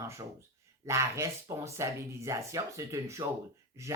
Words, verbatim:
grand-chose. La responsabilisation, c'est une chose.